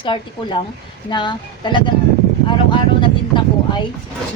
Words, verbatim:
Diskarte ko lang na talagang araw-araw na binta ko ay